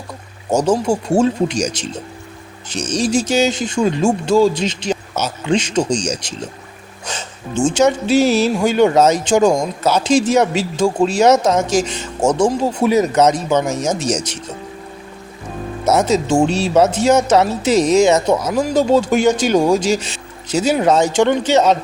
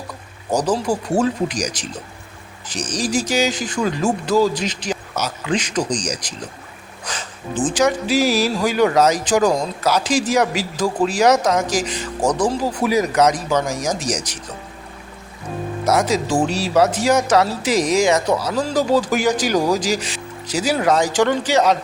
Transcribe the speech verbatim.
কদম্ব ফুল ফুটিয়াছিল, সেই দিকে শিশুর লুব্ধ দৃষ্টি আকৃষ্ট হইয়াছিল। দুই চার দিন হইল রায়চরণ কাঠি দিয়া বিদ্ধ করিয়া তাহাকে কদম্ব ফুলের গাড়ি বানাইয়া দিয়াছিল। তাহাতে দড়ি বাঁধিয়া টানিতে এত আনন্দ বোধ হইয়াছিল যে সেদিন রায়চরণকে আর